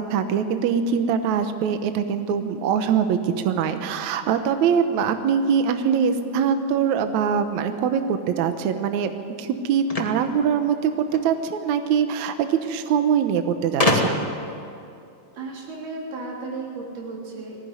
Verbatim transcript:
থাকলে কিন্তু এই চিন্তাটা আসবে এটা কিন্তু অস্বাভাবিক কিছু নয়। আ তবে আপনি কি আসলে স্থানান্তর বা মানে কবে করতে চাচ্ছেন? মানে খুব কি তাড়াহুড়োর মধ্যে করতে চাচ্ছেন নাকি আ কিছু সময় নিয়ে করতে চাচ্ছেন? আসলে তাড়াতাড়ি করতে হচ্ছে।